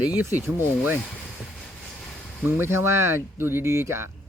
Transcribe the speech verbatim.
เดี๋ยวยี่สิบสี่ชั่วโมงเว้ยมึงไม่ใช่ว่าอยู่ดีๆจะ